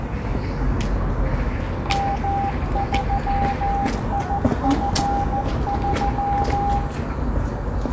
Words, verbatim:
Uh-huh.